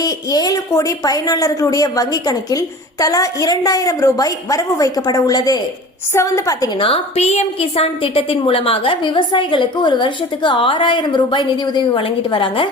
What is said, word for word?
ஏழு கோடி பயனாளர்களுடைய வங்கி கணக்கில் தலா இரண்டாயிரம் ரூபாய் வரவு வைக்கப்பட உள்ளது. சோ வந்து பாத்தீங்கன்னா பி எம் கிசான் திட்டத்தின் மூலமாக விவசாயிகளுக்கு ஒரு வருஷத்துக்கு ஆறாயிரம் ரூபாய் நிதி உதவி வழங்கிட்டு வராங்க.